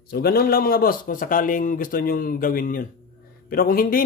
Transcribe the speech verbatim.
So, ganun lang mga boss kung sakaling gusto nyong gawin yun. Pero kung hindi